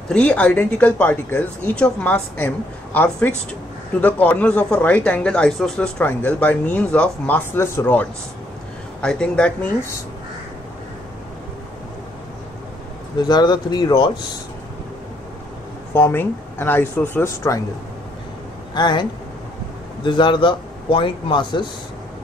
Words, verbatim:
Three identical particles, each of mass m, are fixed to the corners of a right angle isosceles triangle by means of massless rods. I think that means these are the three rods forming an isosceles triangle, and these are the point masses